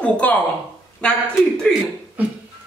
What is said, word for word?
Pukong. Na three three.